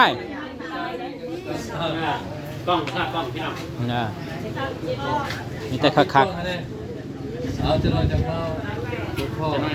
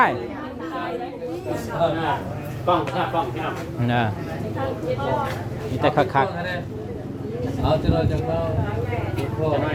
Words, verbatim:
กล้องหน้ากล้องพี่น้องนะมีแต่คักๆเอาจะเราจะเข้า